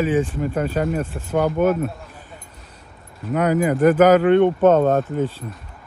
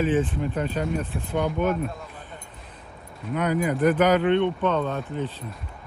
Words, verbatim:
Если мы там сейчас место свободно. На, нет, да даже и упало отлично.